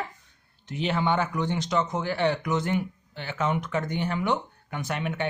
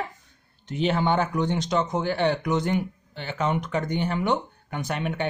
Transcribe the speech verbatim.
तो ये हमारा क्लोजिंग स्टॉक हो गया, क्लोजिंग अकाउंट कर दिए हम लोग, कंसाइनमेंट का